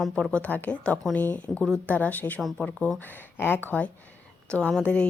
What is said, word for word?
সম্পর্ক থাকে তখনই গুরুর দ্বারা সেই সম্পর্ক এক হয়। তো আমাদের এই